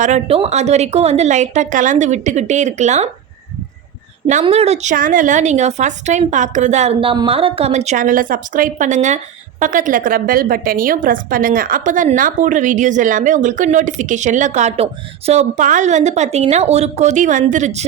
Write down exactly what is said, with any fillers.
வரட்டும். அது வரைக்கும் வந்து லைட்டாக கலந்து விட்டுக்கிட்டே இருக்கலாம். நம்மளோட சேனலை நீங்கள் ஃபஸ்ட் டைம் பார்க்குறதா இருந்தால் மறக்காமல் சேனலை சப்ஸ்கிரைப் பண்ணுங்கள். பக்கத்தில் இருக்கிற பெல் பட்டனையும் ப்ரெஸ் பண்ணுங்கள். அப்போ தான் நான் போடுற வீடியோஸ் எல்லாமே உங்களுக்கு நோட்டிஃபிகேஷனில் காட்டும். ஸோ பால் வந்து பார்த்திங்கன்னா ஒரு கொதி வந்துருச்சு.